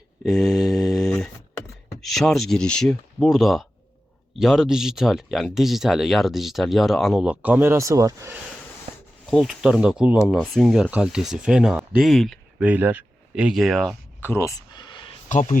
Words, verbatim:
Ee, şarj girişi. Burada yarı dijital, yani dijital, yarı dijital, yarı analog kamerası var. Koltuklarında kullanılan sünger kalitesi fena değil beyler. Egea Cross. Kapıyı